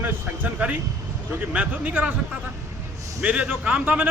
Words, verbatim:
Sanction करी, क्योंकि मैं तो नहीं करा सकता था। मेरे जो काम था मैंने